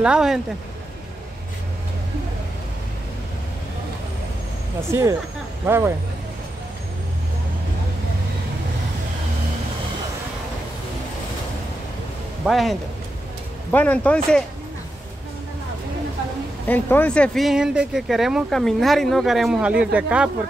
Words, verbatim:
lado, gente. Así, vaya, güey. Vaya, gente. Bueno, entonces entonces fíjense que queremos caminar y no queremos salir de acá porque